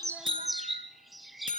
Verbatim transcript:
(no speech)